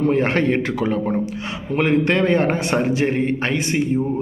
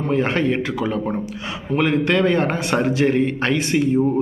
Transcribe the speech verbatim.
முழுமையாக ஏற்றுக்கொள்ளப்படும். உங்களுக்கு தேவையான சர்ஜரி, ஐசியூ